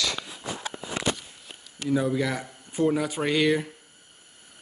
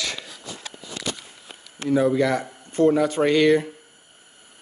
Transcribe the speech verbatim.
You know, we got four nuts right here.